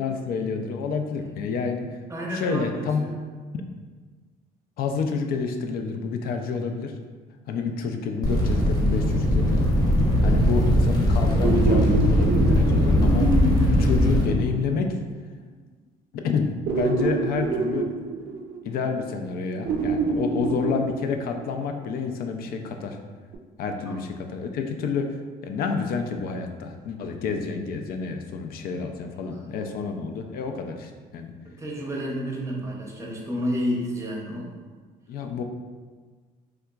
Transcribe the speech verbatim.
Nasıl belli olabilir mi? Yani Aynen şöyle olabilir. tam fazla çocuk eleştirilebilir. Bu bir tercih olabilir. Hani üç çocuk yapın, dört çocuk yapın, beş çocuk yapın. Hani bu insanın kaldıramayacağı bir tercih olur. Ama bir çocuğu deneyimlemek bence her türlü ideal bir senaryo ya. Yani o, o zorlan bir kere katlanmak bile insana bir şey katar. Her türlü bir şey katar. Öteki türlü ya ne yapacaksın ki bu hayatta? Gezeceksin, gezeceksin, evet, sonra bir şeyler alacaksın falan. E sonra ne oldu? E o kadar işte. Yani, Tecrübelerini birine paylaşacaksın. İşte onu eğiteceksin o. ya bu